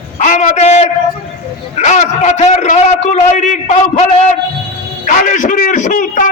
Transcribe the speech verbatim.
আমাদের রাজপথের রওয়াতুল ঐরিক বাউফলের কালেশ্বরীর সুলতান